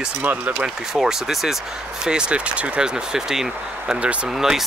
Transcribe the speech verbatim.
This model that went before. So this is facelift to two thousand fifteen, and there's some nice